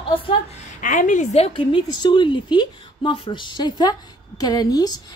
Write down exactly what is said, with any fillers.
اصلا عامل ازاي وكميه الشغل اللي فيه. مفرش شايفه كرانيش